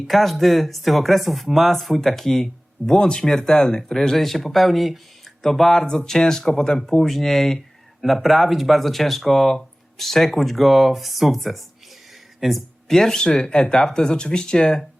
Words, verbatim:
Każdy z tych okresów ma swój taki błąd śmiertelny, który jeżeli się popełni, to bardzo ciężko potem później naprawić, bardzo ciężko przekuć go w sukces. Więc pierwszy etap to jest oczywiście